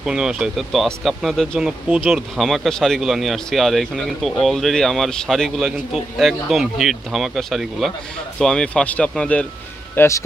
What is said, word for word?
পূর্ণিমা শাড়িতে। তো আজকে আপনাদের জন্য পুজোর ধামাকা শাড়িগুলো নিয়ে আসছি। আর এখানে কিন্তু অলরেডি আমার শাড়িগুলো কিন্তু একদম হিট ধামাকা শাড়িগুলো। তো আমি ফার্স্টে আপনাদের অ্যাশ